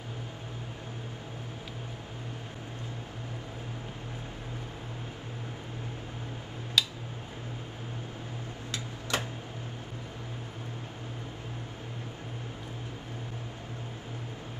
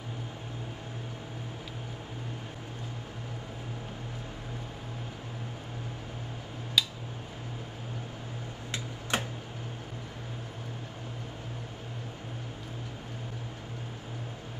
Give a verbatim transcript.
(no speech)